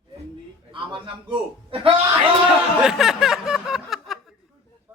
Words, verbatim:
আমার নাম গো।